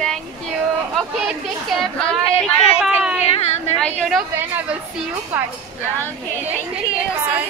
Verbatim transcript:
Thank you. Okay, take care. Bye. Okay, bye. Bye. Take care. Bye. I don't know when I will see you, but yeah. Okay, thank you.